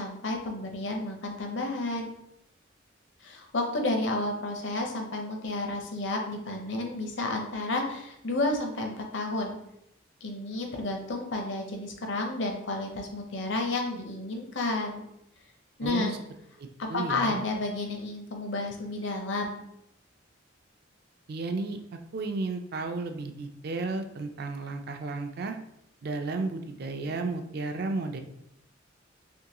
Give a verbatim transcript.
sampai pemberian makan tambahan. Waktu dari awal proses sampai mutiara siap dipanen bisa antara dua sampai empat tahun. Ini tergantung pada jenis kerang dan kualitas mutiara yang diinginkan. Nah, Oh, seperti itu apakah ya. ada bagian yang ingin kamu bahas lebih dalam? Iya nih, aku ingin tahu lebih detail tentang langkah-langkah dalam budidaya mutiara modern.